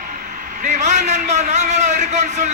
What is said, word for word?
நீ வா நண்பா, நாங்களும் இருக்கோம்னு சொல்லு.